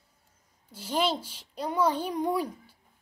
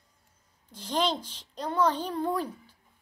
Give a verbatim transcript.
Gente, eu morri muito.